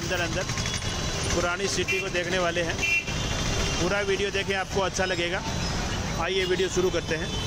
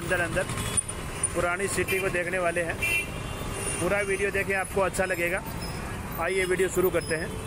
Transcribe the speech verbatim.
अंदर अंदर पुरानी सिटी को देखने वाले हैं। पूरा वीडियो देखें, आपको अच्छा लगेगा। आइए वीडियो शुरू करते हैं।